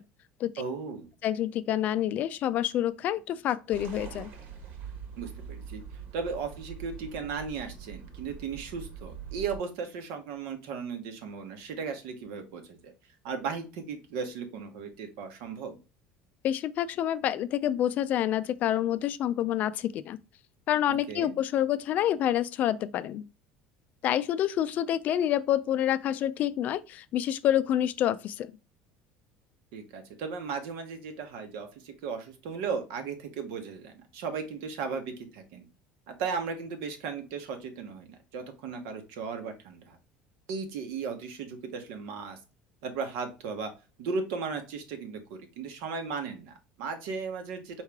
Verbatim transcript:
তো তি ও! একজন টিকা না নিলে সবার সুরক্ষায় একটু ফাঁক তৈরি হয়ে যায়। বুঝতে পেরেছি। তবে অফিসে কেউ টিকা না নিয়ে আসছেন, কিন্তু তিনি সুস্থ। এই অবস্থায় আসলে সংক্রমণ ছড়ানোর যে সম্ভাবনা, সেটাকে আসলে কিভাবে বোঝা যায়? আর বাহির থেকে কি আসলে কোনোভাবে টের পাওয়া সম্ভব? বেশিরভাগ সময় বাইরে থেকে বোঝা যায় না যে কারোর মধ্যে সংক্রমণ আছে কিনা। কারণ ওকে। অনেকেই উপসর্গ ছাড়াই ভাইরাস ছড়াতে পারেন। তাই শুধু সুস্থ দেখলে নিরাপদ মনে রাখা আসলে ঠিক নয়, বিশেষ করে ঘনিষ্ঠ অফিসে। ঠিক আছে। তবে মাঝে, মাঝে যেটা হয় যে অফিসে কেউ অসুস্থ হলেও আগে থেকে বোঝা যায় না। সবাই কিন্তু স্বাভাবিকই থাকেন। আর তাই আমরা কিন্তু বেশ খানিকটা সচেতন হই না। যতক্ষণ না কারো জ্বর বা ঠান্ডা হয়। এই যে এই অদৃশ্য ঝুঁকিতে আসলে মাস্ক, তারপর হাত ধোয়া বা দূরত্ব মানার চেষ্টা কিন্তু করি। কিন্তু সবাই মানেন না। মাঝে, মাঝে যেটা